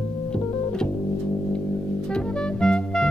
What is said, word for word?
(no speech)